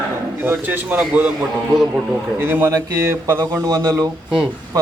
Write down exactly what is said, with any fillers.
ఇది వచ్చేసి మన గోధుమ పొట్టు గోధుమ పొట్టు ఇది మనకి పదకొండు వందలు